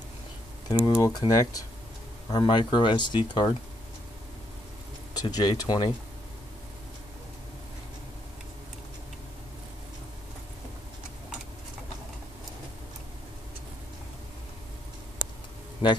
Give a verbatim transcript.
Then we will connect our micro S D card to J twenty. Next